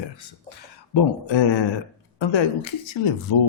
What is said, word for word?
persa. Bom, é, André, o que te levou